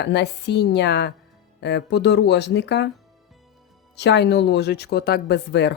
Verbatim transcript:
насіння подорожника, чайну ложечку, так без верху.